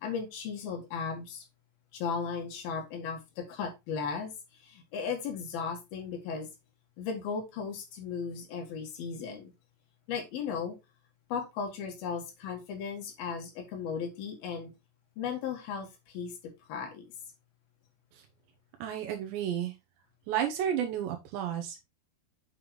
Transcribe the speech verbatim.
I mean, chiseled abs, jawline sharp enough to cut glass. I- It's exhausting because the goalpost moves every season. Like, you know, pop culture sells confidence as a commodity and mental health pays the price. I agree. Likes are the new applause.